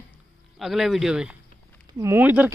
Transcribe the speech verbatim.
अगले वीडियो में। मुँह इधर